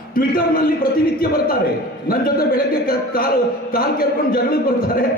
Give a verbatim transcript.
ಟ್ವಿಟರ್ನಲ್ಲಿ ಪ್ರತಿನಿತ್ಯ ಬರ್ತಾರೆ, ನನ್ನ ಜೊತೆ ಬೆಳಗ್ಗೆ ಕಾಲು ಕಾಲು ಕೆರ್ಕೊಂಡು ಜಗಳಕ್ಕೆ ಬರ್ತಾರೆ,